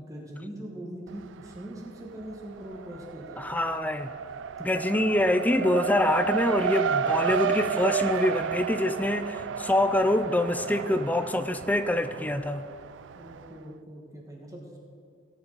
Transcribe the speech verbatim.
गजनी जो मूवी थी उसमें सबसे पहले सुपर ओवर्स किया था। हाँ भाई, गजनी ये आई थी दो हज़ार आठ में और ये बॉलीवुड की फर्स्ट मूवी बन गई थी जिसने सौ करोड़ डोमेस्टिक बॉक्स ऑफिस पे कलेक्ट किया था। ओके ओके ओके भाई, मतलब